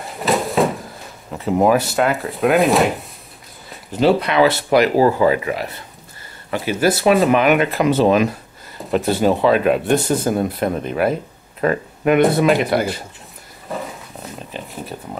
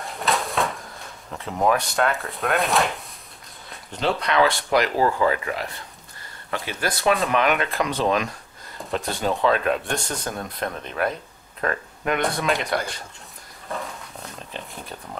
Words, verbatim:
Okay, more stackers. But anyway, there's no power supply or hard drive. Okay, this one, the monitor comes on, but there's no hard drive. This is an Infinity, right, Kurt? No, no, this is a Megatouch. I can get the mic.